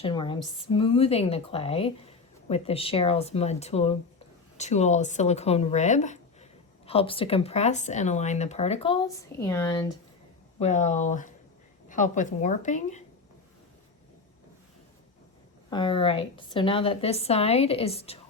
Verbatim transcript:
where I'm smoothing the clay with the Cheryl's Mud Tool, tool silicone rib. Helps to compress and align the particles and will help with warping. All right, so now that this side is